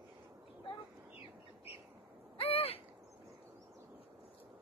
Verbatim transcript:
(no speech)